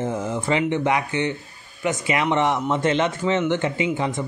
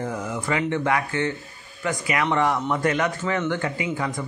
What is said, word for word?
front back plus camera மற்ற எல்லாத்துக்குமே வந்து கட்டிங் கான்செப்ட்